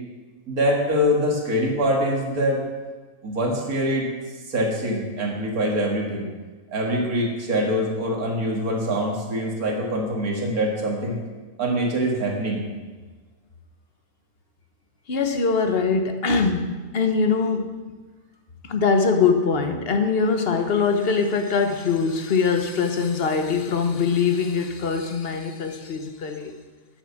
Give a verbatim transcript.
That uh, the scary part is that once fear it sets in, amplifies everything. Every creak, shadows, or unusual sounds feels like a confirmation that something unnatural is happening. Yes, you are right. And you know, that's a good point. And you know, psychological effects are huge. Fear, stress, anxiety from believing it curse manifest physically.